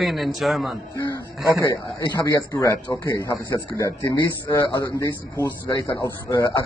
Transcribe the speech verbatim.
In German. Okay, ich habe jetzt gerappt. Okay, ich habe es jetzt gelernt. Demnächst, äh, also im nächsten Post werde ich dann auf äh,